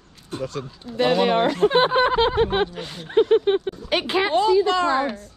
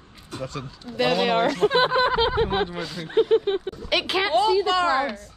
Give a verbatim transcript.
That's it. There they are. It can't Whoa, see the clouds.